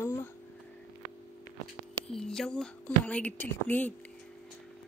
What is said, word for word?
يلا يلا الله على جبت الاثنين.